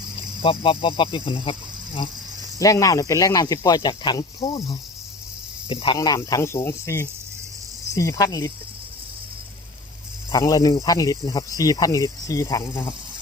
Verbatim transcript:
วับวับวับวับนี่คนนะครับแร่งน้ำเนี่ยเป็นแร่งน้ำที่ปล่อยจากถังโอ้โหเป็นถังน้ำถังสูงสี่สี่พันลิตรถังละหนึ่งพันลิตรนะครับสี่พันลิตรสี่ถังนะครับ